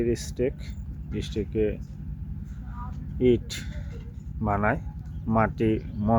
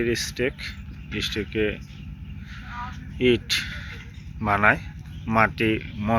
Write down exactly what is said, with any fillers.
stake স্টেকে ইট বানায় মাটি